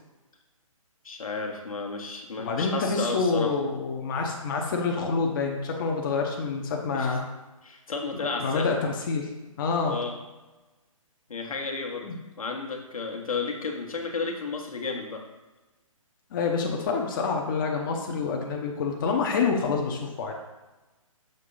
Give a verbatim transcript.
مش عارف، ما مش ما مش وبعدين حاسه قوي الصراحه. تحسه مع مع سر الخلود باين شكله ما بيتغيرش من ساعة ما ساعة ما طلع على ما بدأ الساحه. تمثيل. اه. اه. هي حاجه غريبه برضه. وعندك آه، انت ليك كده، شكلك كده ليك في المصري جامد بقى. ايوه يا باشا، بتفرج بصراحة على كل حاجة مصري وأجنبي، كل طالما حلو خلاص بشوفه عادي.